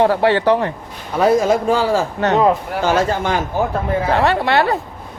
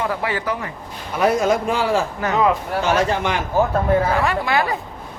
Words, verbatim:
Tao bay ở tông này. Ở đây ở đây nó là nè. Tao lấy chạm màn. Ố chạm màn. Chạm màn cái màn đấy.